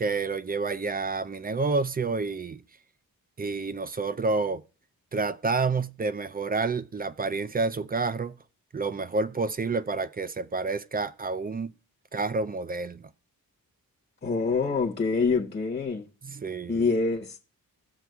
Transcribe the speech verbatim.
que lo lleva ya a mi negocio y, y nosotros tratamos de mejorar la apariencia de su carro lo mejor posible para que se parezca a un carro moderno. Oh, ok, ok. Y Sí. es,